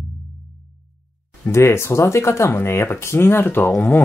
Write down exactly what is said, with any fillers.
で、育て方もね、やっぱ気になるとは思